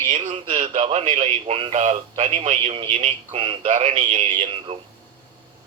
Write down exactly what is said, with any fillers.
இருந்து தவநிலை கொண்டால் தனிமையும் இனிக்கும் தரணியில் என்றும்.